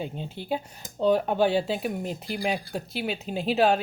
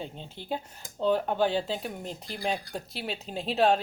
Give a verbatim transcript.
चाहिए, ठीक है। और अब आ जाते हैं कि मेथी, मैं कच्ची मेथी नहीं डाल रही